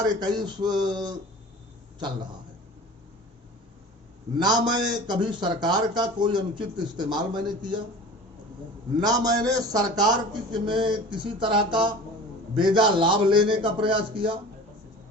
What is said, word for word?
इक्कीस चल रहा है। ना मैं कभी सरकार का कोई अनुचित इस्तेमाल मैंने किया, ना मैंने सरकार की में किसी तरह का बेजा लाभ लेने का प्रयास किया।